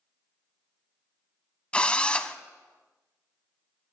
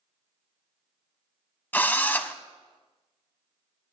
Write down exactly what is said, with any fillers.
(no speech)